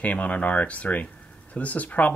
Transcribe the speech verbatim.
came on an R X three. So this is probably